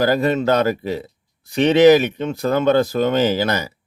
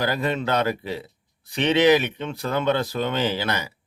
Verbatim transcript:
பிறங்குகின்றாருக்கு சீரே அளிக்கும் சிதம்பர சிவமே என